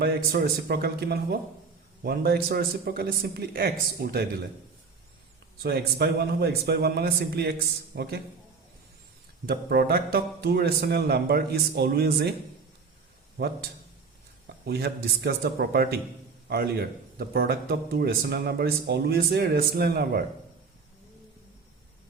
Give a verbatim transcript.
by x or reciprocal কিমান হ'ব one by x or reciprocal is simply x উল্টাই দিলে so x by one হ'ব x by one মানে simply x okay the product of two rational number is always a what we have discussed the property earlier the product of two rational number is always a rational number